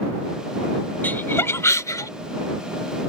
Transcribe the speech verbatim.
(no speech)